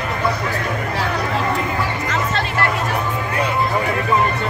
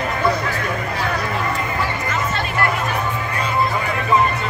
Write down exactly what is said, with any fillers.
I'm telling you that he just was great.